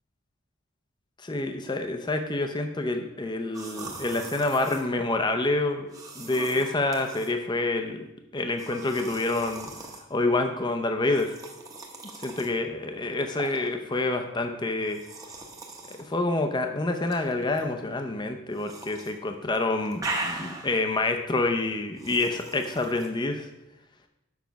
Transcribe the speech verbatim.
Sí, sa- sabes que yo siento que el, el- el- la escena más memorable de esa serie fue el, el encuentro que tuvieron Obi-Wan con Darth Vader. Siento que eh, ese fue bastante, fue como ca- una escena cargada emocionalmente porque se encontraron eh, maestro y, y ex, ex aprendiz